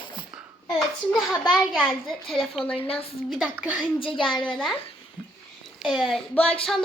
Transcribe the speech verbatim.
Evet, şimdi haber geldi telefonlarından bir dakika önce gelmeden. Ee, bu akşam